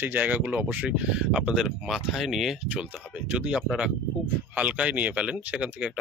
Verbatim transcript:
সেই জায়গাগুলো অবশ্যই আপনাদের মাথায় নিয়ে চলতে হবে। যদি আপনারা খুব হালকায় নিয়ে ফেলেন, সেখান থেকে একটা